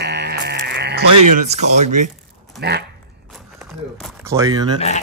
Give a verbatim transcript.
Clay Unit's calling me. Matt. Who? Clay Unit. Matt.